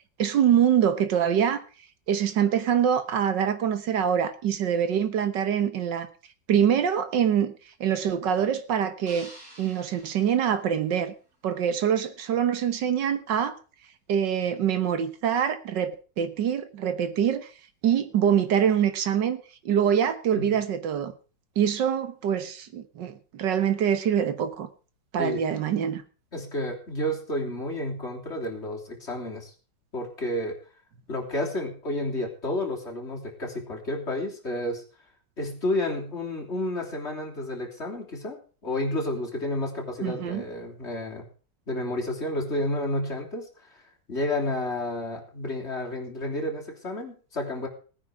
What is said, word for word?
Es un mundo que todavía eh, se está empezando a dar a conocer ahora y se debería implantar en, en la, primero en, en los educadores para que nos enseñen a aprender, porque solo, solo nos enseñan a eh, memorizar, repetir, repetir y vomitar en un examen y luego ya te olvidas de todo. Y eso pues realmente sirve de poco para sí, el día de mañana. Es que yo estoy muy en contra de los exámenes, porque lo que hacen hoy en día todos los alumnos de casi cualquier país es estudian un, una semana antes del examen quizá, o incluso los que tienen más capacidad uh-huh. de, eh, de memorización lo estudian una noche antes, llegan a, a rendir en ese examen, sacan